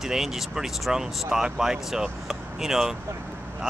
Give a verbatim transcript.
The engine is pretty strong stock bike, so you know